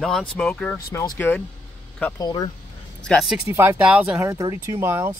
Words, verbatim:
Non-smoker, smells good. Cup holder. It's got sixty-five thousand one hundred thirty-two miles.